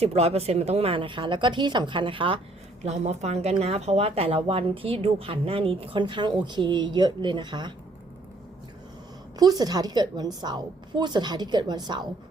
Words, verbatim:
สิบ ร้อยเปอร์เซ็นต์มันต้องมานะคะแล้วก็ที่สำคัญนะคะเรามาฟังกันนะเพราะว่าแต่ละวันที่ดูผ่านหน้านี้ค่อนข้างโอเคเยอะเลยนะคะผู้ศรัทธาที่เกิดวันเสาร์ผู้ศรัทธาที่เกิดวันเสาร์